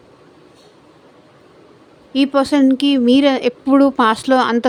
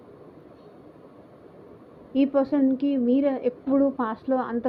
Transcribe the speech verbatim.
ఈ పర్సన్‌కి మీరు ఎప్పుడు పాస్ట్‌లో అంత